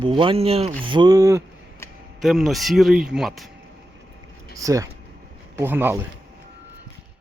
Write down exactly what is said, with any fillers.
Фарбування в темно-сірий мат. Все, погнали.